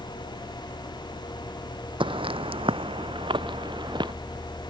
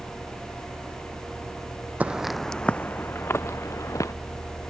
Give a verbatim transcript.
(no speech)